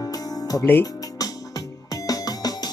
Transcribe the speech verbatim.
Hợp lý.